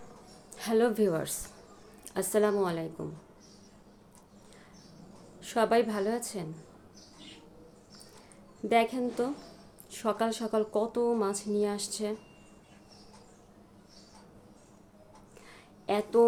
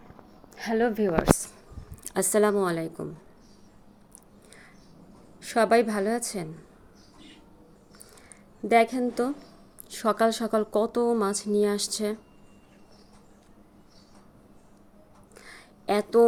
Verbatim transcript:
Hello viewers, আসসালামু আলাইকুম। সবাই ভালো আছেন? দেখেন তো সকাল সকাল কত মাছ নিয়ে আসছে। এত